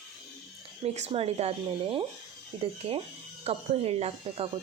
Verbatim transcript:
Mix ಮಾಡಿದಾದಮೇಲೆ ಇದಕ್ಕೆ ಕಪ್ಪು ಎಳ್ಳು ಹಾಕಬೇಕಾಗುತ್ತೆ.